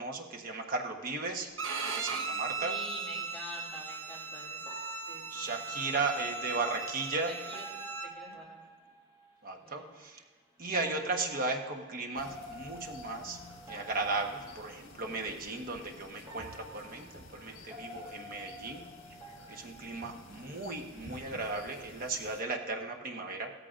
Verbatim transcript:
famoso que se llama Carlos Vives, de Santa Marta. Sí, me encanta, me encanta. Sí. Shakira es de Barranquilla. Exacto. Y hay otras ciudades con climas mucho más eh, agradables. Por ejemplo, Medellín, donde yo me encuentro actualmente. Actualmente vivo en Medellín. Es un clima muy, muy agradable. Es la ciudad de la eterna primavera.